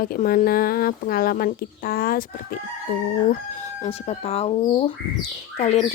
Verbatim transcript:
bagaimana pengalaman kita seperti itu. Nah, siapa tahu kalian